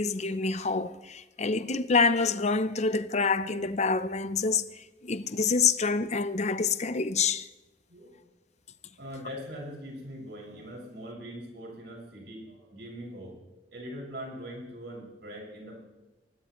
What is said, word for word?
Please give me hope. A little plant was growing through the crack in the pavement. Says, It, this is strength and that is courage. Uh, that message keeps me going. Even small green spots in a city give me hope. A little plant growing through a crack in the